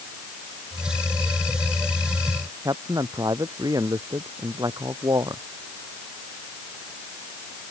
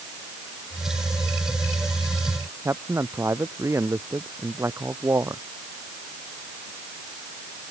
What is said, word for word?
Captain and privates re-enlisted in Black Hawk War.